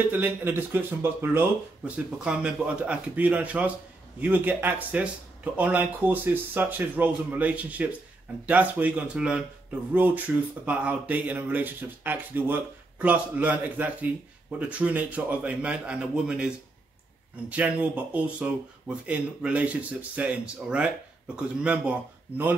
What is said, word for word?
Click the link in the description box below, which is become a member of the Akibulan Trust. You will get access to online courses such as roles and relationships, and that's where you're going to learn the real truth about how dating and relationships actually work, plus learn exactly what the true nature of a man and a woman is in general, but also within relationship settings, alright? Because remember, knowledge